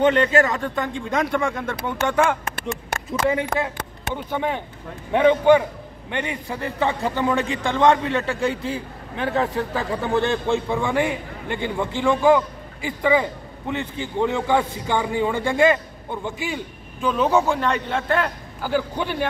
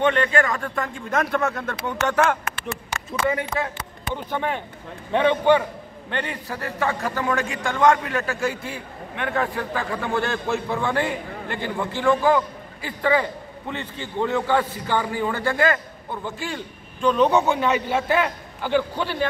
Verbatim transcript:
वो लेके राजस्थान की विधानसभा के अंदर पहुंचा था, जो छूटे नहीं थे। और उस समय मेरे ऊपर मेरी सदस्यता खत्म होने की तलवार भी लटक गई थी। मैंने कहा सदस्यता खत्म हो जाए कोई परवाह नहीं, लेकिन वकीलों को इस तरह पुलिस की गोलियों का शिकार नहीं होने देंगे। और वकील जो लोगों को न्याय दिलाते हैं, अगर खुद न्याय